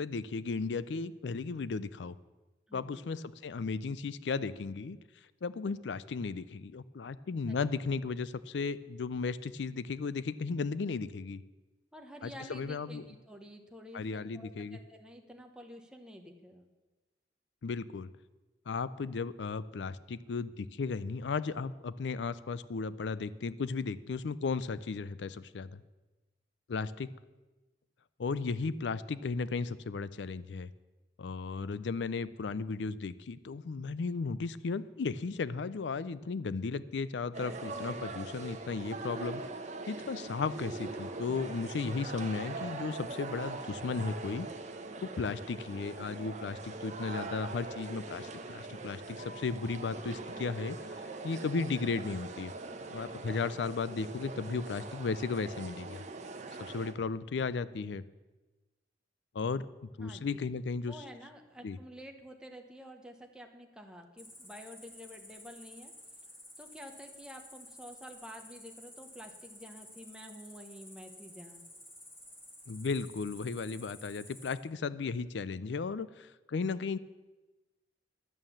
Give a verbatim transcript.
देखिए कि इंडिया की पहले की वीडियो दिखाओ, तो आप उसमें सबसे अमेजिंग चीज़ क्या देखेंगी कि आपको कहीं प्लास्टिक नहीं दिखेगी और प्लास्टिक ना राइट। दिखने की वजह सबसे जो बेस्ट चीज़ दिखेगी वो देखिए कहीं गंदगी नहीं दिखेगी। और आज के हरियाली समय में आप दिखेगी थोड़ी, थोड़ी-सी हरियाली वो क्या दिखेगी। कहते हैं ना, इतना पॉल्यूशन नहीं दिखेगा। बिल्कुल, आप जब अ, प्लास्टिक दिखेगा ही नहीं, आज आप अपने आस-पास कूड़ा पड़ा देखते हैं, कुछ भी देखते हैं, उसमें कौन-सा चीज़ रहता है सबसे ज़्यादा? प्लास्टिक। और यही प्लास्टिक कहीं न कहीं सबसे बड़ा चैलेंज है। और जब मैंने पुरानी वीडियोज़ देखी तो मैंने नोटिस किया कि यही जगह जो आज इतनी गंदी लगती है चारों तरफ, इतना पॉल्यूशन, इतना ये प्रॉब्लम, ये इतना साफ कैसी थी? तो मुझे यही समझ में आया कि जो सबसे बड़ा दुश्मन है कोई, वो प्लास्टिक ही है। आज वो प्लास्टिक तो इतना ज़्यादा हर चीज़ में प्लास्टिक, प्लास्टिक, प्लास्टिक। सबसे बुरी बात तो इसकी क्या है कि ये कभी डिग्रेड नहीं होती है। आप हज़ार साल बाद देखोगे तब भी वो प्लास्टिक वैसे का वैसे मिलेगी। सबसे बड़ी प्रॉब्लम तो ये आ जाती है। और हाँ दूसरी जी, कहीं न कहीं जो वो स है ना, जी, एक्यूमुलेट होते रहती है। और जैसा कि आपने कहा कि बायोडिग्रेडेबल नहीं है, तो क्या होता है कि आप सौ साल बाद भी देख रहे हो तो प्लास्टिक जहाँ थी मैं हूँ वहीं, मैं थी जहाँ। बिल्कुल वही वाली बात आ जाती है। प्लास्टिक के साथ भी यही चैलेंज है और कहीं न कहीं